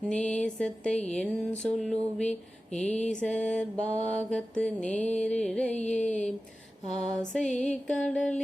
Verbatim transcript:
நேசத்தை என் சொல்லுவி ஈசர் பாகத்து நேரிழையே ஆசை கடலில்